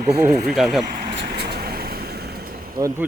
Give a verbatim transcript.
ก็โมโหคือกันครับเอิ้นผู้